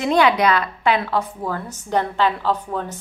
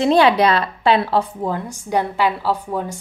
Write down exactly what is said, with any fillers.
Sini ada ten of wands dan ten of wands